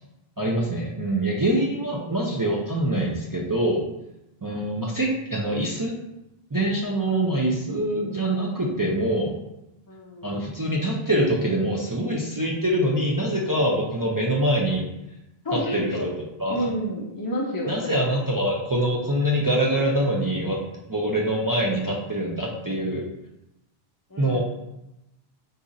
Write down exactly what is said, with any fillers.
ありますね。うん。いや、原因はマジでわかんないですけど、うーん、ま、せあの、椅子電車の、ま、椅子じゃなくても、あの、普通に立ってる時でもすごい空いてるのに、なぜか僕の目の前に立ってる人とか、なぜあなたはこの、こんなにガラガラなのに、わ俺の前に立ってるんだっていうの